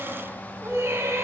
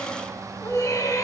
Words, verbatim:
(no speech)